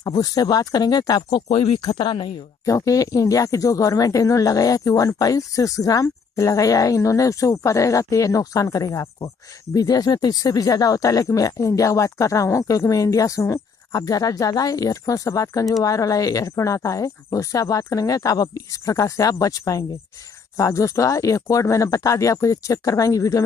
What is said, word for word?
अब उससे बात करेंगे तो आपको कोई भी खतरा नहीं होगा, क्योंकि इंडिया की जो गवर्नमेंट इन्होंने लगाया कि वन पॉइंट सिक्स ग्राम लगाया है इन्होंने, उससे ऊपर रहेगा तो ये नुकसान करेगा आपको। विदेश में तो इससे भी ज्यादा होता है, लेकिन मैं इंडिया की बात कर रहा हूँ क्योंकि मैं इंडिया से हूँ। आप ज्यादा से ज्यादा ईयरफोन से बात करें, जो वायर वाला ईयरफोन आता है उससे आप बात करेंगे तो आप इस प्रकार से आप बच पाएंगे। तो दोस्तों ये कोड मैंने बता दिया, आपको चेक कर पाएंगे वीडियो में।